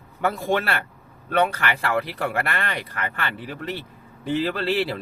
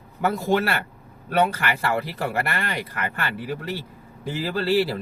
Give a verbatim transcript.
บางคนอ่ะลองขายเสาร์อาทิตย์ก่อนก็ได้ขายผ่าน delivery delivery เดี๋ยว